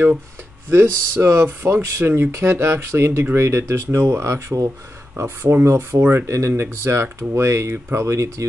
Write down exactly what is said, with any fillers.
So this uh, function, you can't actually integrate it. There's no actual uh, formula for it in an exact way. You probably need to use